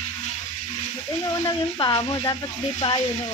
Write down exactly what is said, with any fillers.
Inuunaw yung paa mo. Dapat di pa yun.